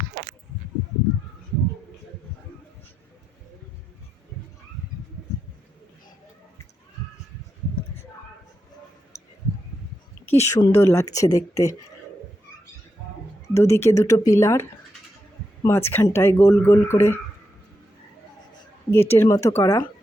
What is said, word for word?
কি সুন্দর লাগছে দেখতে। দুদিকে দুটো পিলার, মাঝখানটায় গোল গোল করে গেটের মতো করা।